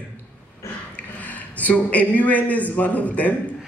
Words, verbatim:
So M U N is one of them.